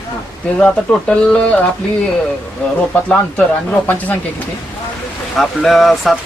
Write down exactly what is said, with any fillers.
त्याचं आता टोटल आपली रोपातलं अंतर आणि रोपांची संख्या किती? आपल्या सात